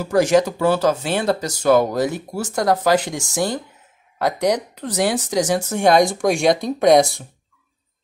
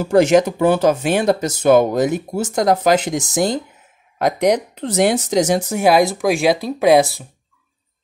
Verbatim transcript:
No projeto pronto à venda, pessoal, ele custa da faixa de cem até duzentos, trezentos reais o projeto impresso.